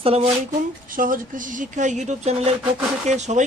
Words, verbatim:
আসসালামু আলাইকুম সহজ কৃষি শিক্ষা ইউটিউব চ্যানেলের পক্ষ থেকে সবাই